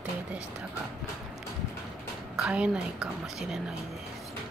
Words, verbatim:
定でしたが買えないかもしれないです。